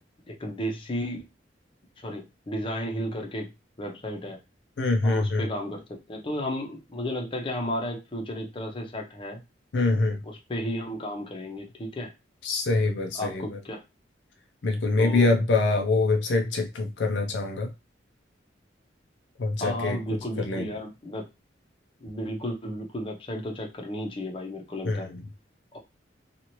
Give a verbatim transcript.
एक देसी sorry design हिल करके एक वेबसाइट है, हम्म वहाँ हम्म उस पे हम्म काम कर सकते हैं। तो हम मुझे लगता है कि हमारा एक फ्यूचर एक तरह से सेट है, हम्म हम्म। उस पे ही हम काम करेंगे, ठीक है। सही बात, सही आपको बात। क्या? बिल्कुल, मैं भी तो अब आ, वो वेबसाइट चेक करना चाहूँगा और हाँ हाँ जाके कुछ बिल्कुल कर बिल्कुल लेंगे। यार, वेब बिल्कुल बिल्कुल वेबसाइट तो चेक करनी ही चाहिए भाई, मेरे को लगता है। हम्म।